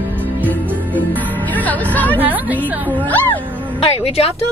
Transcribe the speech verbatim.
You don't know the song? I don't think so. Alright, we dropped a